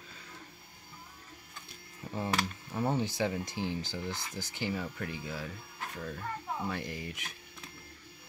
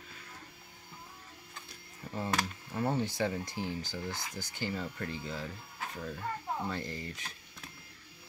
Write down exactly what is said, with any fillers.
Um, I'm only seventeen, so this, this came out pretty good for my age.